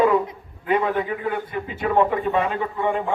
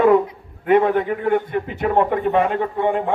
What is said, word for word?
రేపు దగ్గరికి వచ్చి పిచ్చిన మొత్తానికి బాగానే కట్టుకున్నారే